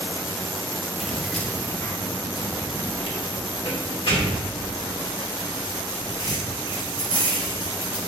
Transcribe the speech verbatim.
(no speech)